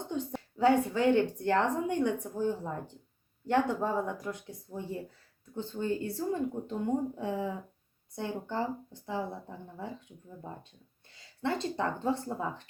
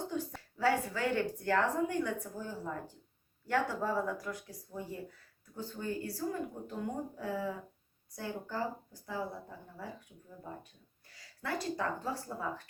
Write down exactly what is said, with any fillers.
Весь виріб зв'язаний лицевою гладдю. Я додавала трошки свої, таку свою ізюминку, тому е, цей рукав поставила так наверх, щоб ви бачили. Значить так, в двох словах,